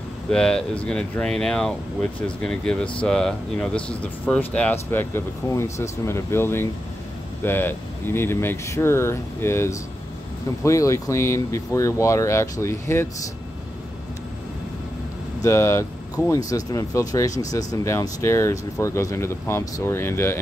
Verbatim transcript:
that is going to drain out, which is going to give us, uh, you know, this is the first aspect of a cooling system in a building that you need to make sure is completely clean before your water actually hits the cooling system and filtration system downstairs before it goes into the pumps or into